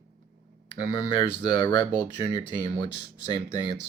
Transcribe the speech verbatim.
And then there's the Red Bull Junior team, which same thing. It's